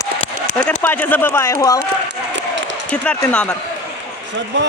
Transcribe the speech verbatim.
Прикарпаття забиває гол. Четвертий номер.